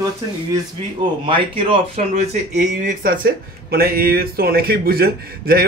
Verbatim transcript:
পাচ্ছেন ইউএসবি ও মাইকেরও অপশন রয়েছে, এ ইউএক্স আছে, মানে এ ইউএক্স তো অনেকেই বুঝেন, যাই